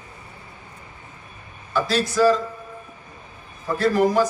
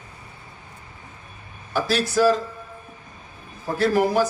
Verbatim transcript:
Atiq sir, Fakir Mohammad